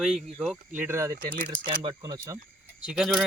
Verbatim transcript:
పోయి లీటర్ అది ten litres can పట్టుకొని వచ్చినాం. చికెన్ చూడండి